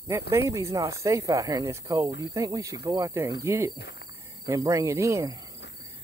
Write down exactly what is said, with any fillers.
That baby's not safe out here in this cold. You think we should go out there and get it and bring it in?